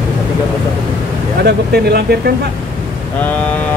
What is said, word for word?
tiga puluh satu. Ada bukti yang dilampirkan, Pak? Uh,